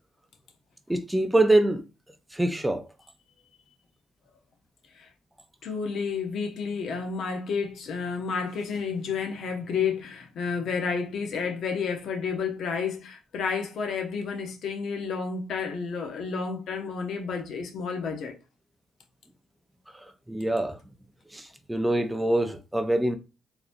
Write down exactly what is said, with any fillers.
It's cheaper than fixed shop. Truly, weekly uh, markets, uh, markets in Juan have great uh, varieties at very affordable price. Price for everyone staying in long term, long term on a budget, small budget. Yeah, you know, it was a very